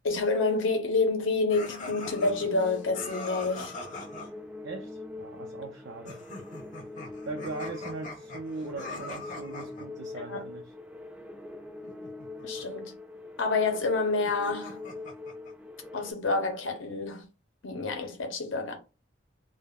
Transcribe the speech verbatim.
Ich habe in meinem We Leben wenig gute Veggie-Burger gegessen, glaube ich. Echt? Oh, ist auch schade. Weil Burger sind halt zu, oder können zu was Gutes sein, ja. Finde ich. Das stimmt. Aber jetzt immer mehr aus so Burgerketten bieten ja eigentlich Veggie-Burger